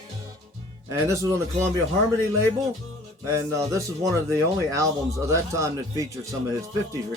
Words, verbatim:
And this was on the Columbia Harmony label. And uh, this is one of the only albums of that time that featured some of his fifties